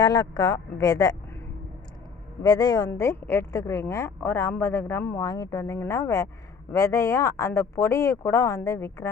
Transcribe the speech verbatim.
ஏலக்காய் விதை விதையை வந்து எடுத்துக்கிறீங்க. ஒரு ஐம்பது கிராம் வாங்கிட்டு வந்தீங்கன்னா வெ விதையாக அந்த பொடியை கூட வந்து விற்கிறாங்க.